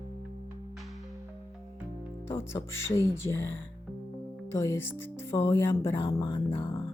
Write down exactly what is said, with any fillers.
To, co przyjdzie, to jest Twoja brama na